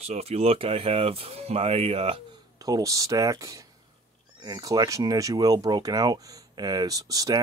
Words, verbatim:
So if you look, I have my uh, total stack and collection, as you will, broken out as stack